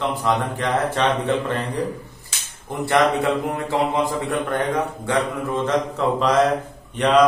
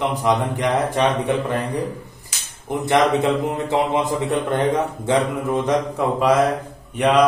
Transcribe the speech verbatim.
उत्तम साधन क्या है, चार विकल्प रहेंगे। उन चार विकल्पों में कौन कौन सा विकल्प रहेगा, गर्भ निरोधक का उपाय या